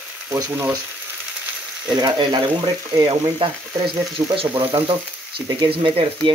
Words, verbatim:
pues unos... El, la legumbre eh, aumenta tres veces su peso, por lo tanto, si te quieres meter cien